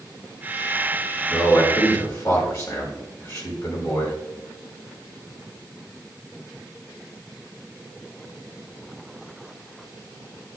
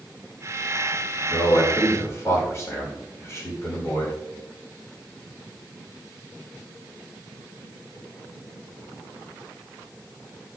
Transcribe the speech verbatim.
No, I couldn't have fought her, Sam, if she'd been a boy.